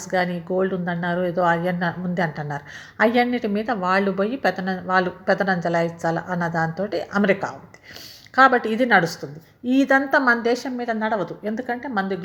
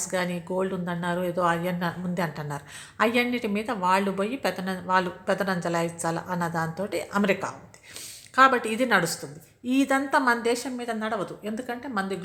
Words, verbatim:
కానీ గోల్డ్ ఉందన్నారు, ఏదో అయ్యన్న ఉంది అంటున్నారు. అయ్యన్నిటి మీద వాళ్ళు పోయి పెదన వాళ్ళు పెదనం జలాయించాలి అన్న దాంతో అమెరికా ఉంది. కాబట్టి ఇది నడుస్తుంది. ఇదంతా మన దేశం మీద నడవదు. ఎందుకంటే మనది